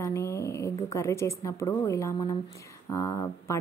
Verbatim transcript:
కానీ egg curry చేసినప్పుడు ఇలా మనం